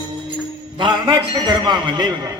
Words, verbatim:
धारणाक्षर धर्मामध्ये बघा